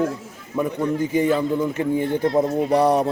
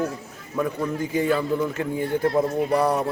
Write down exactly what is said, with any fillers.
মানে কোন দিকে এই আন্দোলনকে নিয়ে যেতে পারবো বা